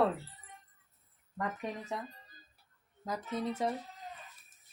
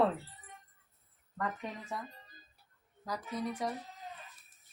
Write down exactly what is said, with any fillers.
ভাত খেয়ে নি, চল ভাত খেয়ে নি, চল।